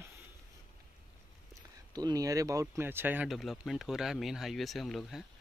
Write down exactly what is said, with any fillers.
तो near about में अच्छा यहाँ डेवलपमेंट हो रहा है। मेन हाईवे से हम लोग हैं।